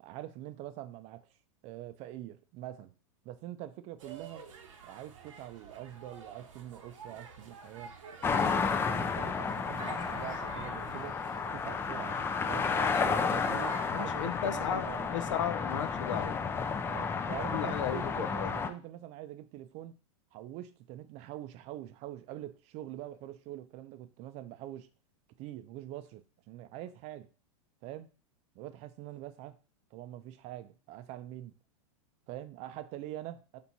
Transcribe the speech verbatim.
عارف ان انت مثلا ما معكش، آه، فقير مثلا، بس انت الفكره كلها عايز تسعى للافضل، وعايز تبني اسره، عايز تبني حياه، مش انت اسعى، اسعى ومالكش دعوه. كل حاجه هيجي وقتها. انت مثلا عايز اجيب تليفون، حوشت، تنيتني احوش احوش احوش قبل الشغل بقى وحوار الشغل والكلام ده، كنت مثلا بحوش كتير، ما كنتش بصرف عشان عايز حاجه، فاهم؟ دلوقتي حاسس ان انا بسعى، طبعا ما فيش حاجه، اسعى لمين؟ فاهم؟ حتى ليه انا